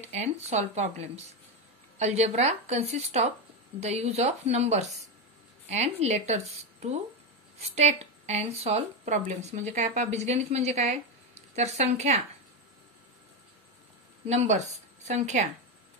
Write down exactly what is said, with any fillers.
and solve problems. Algebra consists of the use of numbers and letters to state and solve problems. म्हणजे काय पहा, बीजगणित म्हणजे काय तर संख्या, नंबर्स, संख्या